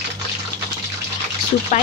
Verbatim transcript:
supaya